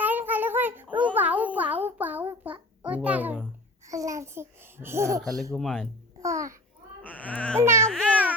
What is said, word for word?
খালি ঘুমায়।